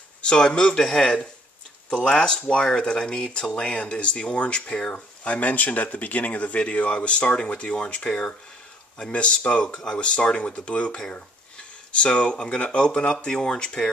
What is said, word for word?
So I moved ahead. The last wire that I need to land is the orange pair. I mentioned at the beginning of the video I was starting with the orange pair. I misspoke. I was starting with the blue pair. So I'm going to open up the orange pair.